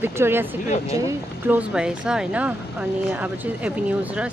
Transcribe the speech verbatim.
Victoria secrete चाहिँ close भएछ हैन अनि अब चाहिँ एभिन्यूज र